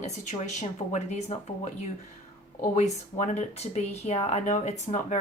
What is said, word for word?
a situation for what it is, not for what you always wanted it to be here. I know it's not very